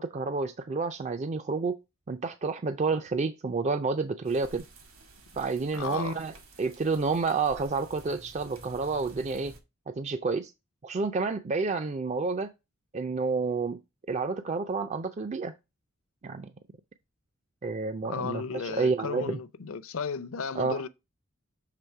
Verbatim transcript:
الكهرباء ويستغلوها عشان عايزين يخرجوا من تحت رحمة دول الخليج في موضوع المواد البترولية وكده. فعايزين ان هم اه يبتدوا ان هم اه خلاص العربية كلها تقدر تشتغل بالكهرباء والدنيا ايه هتمشي كويس. وخصوصا كمان بعيد عن الموضوع ده انه العربيات الكهرباء طبعا انضف للبيئة يعني. آه، ما اه ما فيهاش اي عوادم. الكربون دايوكسيد ده اه مضر